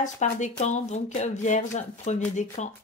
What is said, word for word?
Par décan, donc Vierge, premier décan.